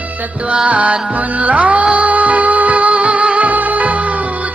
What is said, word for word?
Tất toàn hồn lâu